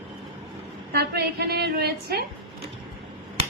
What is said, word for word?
তারপর এখানে রয়েছে